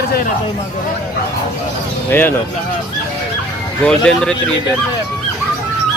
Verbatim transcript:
Ayan o. Golden Retriever.